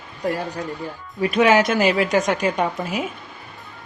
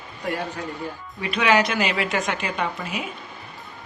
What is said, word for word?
तयार झालेली आहे. विठुरायाच्या नैवेद्यासाठी आता आपण हे